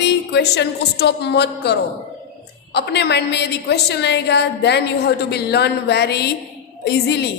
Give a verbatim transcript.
Question को stop मत करो। अपने माइंड में यदि क्वेश्चन आएगा then you have to be learn very easily.